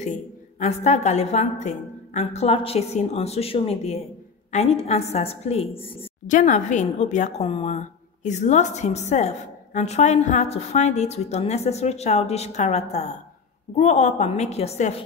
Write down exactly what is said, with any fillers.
and start gallivanting and clout chasing on social media? I need answers, please. Jenavin Obiakonwa, he's lost himself and trying hard to find it with unnecessary childish character. Grow up and make yourself